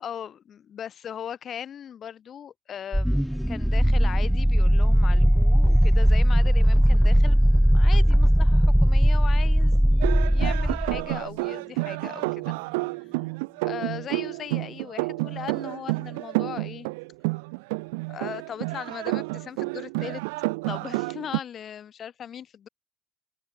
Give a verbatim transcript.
آه، بس هو كان برضه آمم، كان داخل عادي بيقول لهم عالجوه وكده زي ما عادل إمام كان داخل عادي مصلحة حكومية وعايز ي يعمل حاجة أو يقضي حاجة أو كده، آآ زيه زي أي واحد، ولقى إن هو إن الموضوع إيه، آآ طب اطلع لمدام ابتسام في الدور التالت، طب اطلع ل مش عارفة مين في الدور